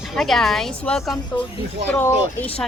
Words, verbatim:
Hi guys! Welcome to Bistro Asian